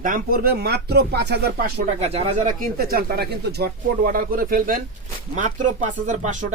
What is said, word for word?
দাম পড়বে মাত্র পাঁচ হাজার পাঁচশো টাকা। যারা যারা কিনতে চান তারা কিন্তু ঝটপট অর্ডার করে ফেলবেন, মাত্র পাঁচ হাজার পাঁচশো টাকা।